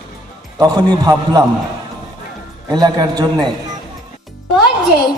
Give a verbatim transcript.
তখনই ভাবলাম এলাকার জন্যে